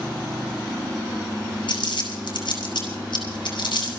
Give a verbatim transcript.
(no speech)